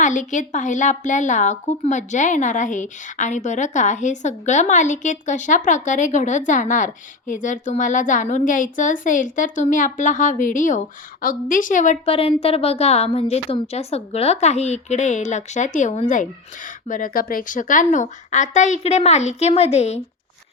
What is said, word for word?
मालिकेत पाहायला आपल्याला खूप मज्जा येणार आहे. आणि बरं का, हे सगळं मालिकेत कशा प्रकारे घडत जाणार हे जर तुम्हाला जाणून घ्यायचं असेल तर तुम्ही आपला हा व्हिडिओ अगदी शेवटपर्यंत बघा, म्हणजे तुमच्या सगळं काही इकडे लक्षात येऊन जाईल. बरं का प्रेक्षकांनो, आता इकडे मालिकेमध्ये